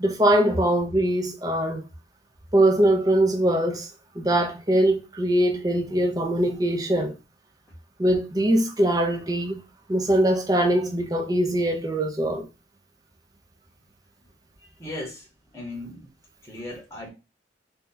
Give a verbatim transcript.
defined boundaries and personal principles that help create healthier communication. With these clarity, misunderstandings become easier to resolve. Yes, I mean, clear